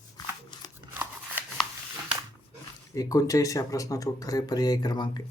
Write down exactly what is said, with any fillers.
एकोणचाळीस या प्रश्नाचं उत्तर आहे पर्याय क्रमांक